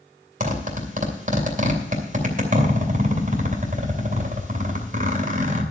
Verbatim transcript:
(no speech)